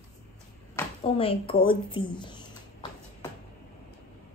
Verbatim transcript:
Oh my god.